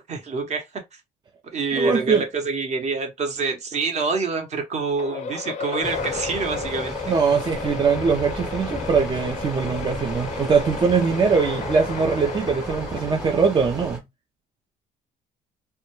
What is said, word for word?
Lucas. Y me tocó las cosas que quería. Entonces, sí, lo odio, weón, pero es como un vicio, es como ir al casino, básicamente. No, sí, es que literalmente los gachos son hechos para que simulen un casino. O sea, tú pones dinero y le haces una ruletita, le haces un personaje roto, ¿no?